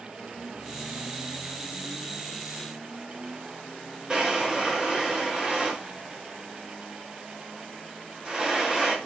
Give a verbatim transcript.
(no speech)